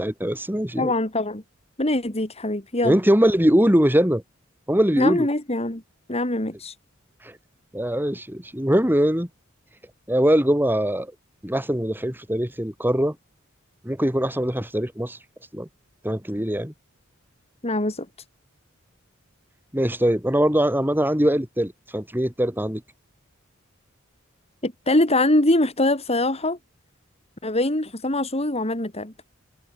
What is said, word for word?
ساعتها، بس ماشي يعني. طبعا طبعا. ربنا يهديك حبيبي، يا يلا. بنتي هما اللي بيقولوا مش انا، هما اللي يا عم بيقولوا. ماشي يا عم. يا عم ماشي. آه ماشي ماشي، المهم يعني، آه، وائل جمعة من أحسن المدافعين في تاريخ القارة، ممكن يكون أحسن مدافع في تاريخ مصر أصلا، كمان كبير يعني. نعم بالظبط. ماشي طيب، أنا برضو ع- عامة عندي وائل التالت، فأنت مين التالت عندك؟ التالت عندي محتارة بصراحة ما بين حسام عاشور وعماد متعب.